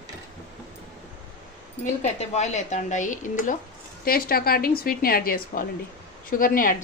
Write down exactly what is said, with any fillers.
Milk అయితే boil అవుతా ఉన్నాయి. ఇందులో టేస్ట్ అకార్డింగ్ స్వీట్ని యాడ్ చేసుకోవాలండి, షుగర్ని యాడ్